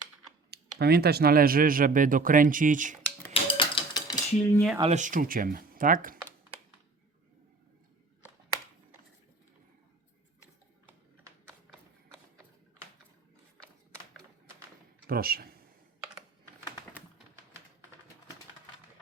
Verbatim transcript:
Pamiętać należy, żeby dokręcić silnie, ale z czuciem, tak? Proszę.